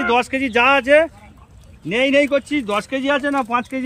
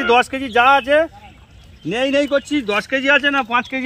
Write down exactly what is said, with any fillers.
দশ কেজি যা আছে নেই নেই করছিস, দশ কেজি আছে না পাঁচ কেজি